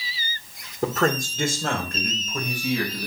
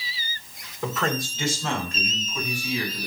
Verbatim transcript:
The prince dismounted and put his ear to the